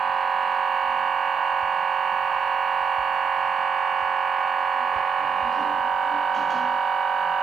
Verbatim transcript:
(no speech)